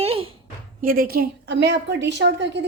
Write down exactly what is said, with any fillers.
ये देखें, अब मैं आपको डिश आउट करके